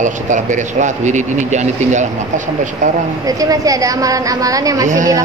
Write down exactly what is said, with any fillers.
Kalau setelah beres sholat, wirid ini jangan ditinggal, maka sampai sekarang. Berarti masih ada amalan-amalan yang masih ya, dilakukan.